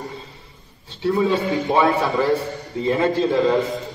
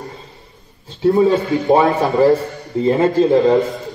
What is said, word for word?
stimulates the points and rest, the energy levels,